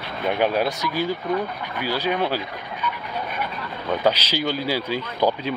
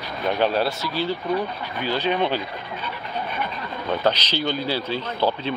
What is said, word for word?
E a galera seguindo pro Vila Germânica. Vai estar cheio ali dentro, hein? Top demais.